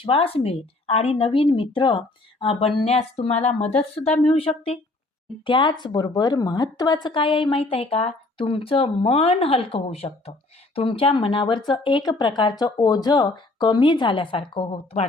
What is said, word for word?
विश्वास मिळेल आणि नवीन मित्र बनण्यास तुम्हाला मदतसुद्धा मिळू शकते. त्याचबरोबर महत्त्वाचं काय आहे माहीत आहे का, तुमचं मन हलकं होऊ शकतं. तुमच्या मनावरचं एक प्रकारचं ओझं कमी झाल्यासारखं होत वाटतं.